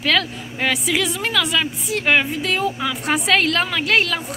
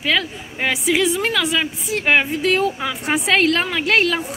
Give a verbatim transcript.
Euh, c'est résumé dans un petit euh, vidéo en français. Il l'a en anglais, il l'a en français.